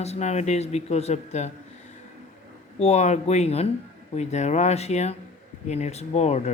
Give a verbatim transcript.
nowadays because of the war going on with the Russia in its border.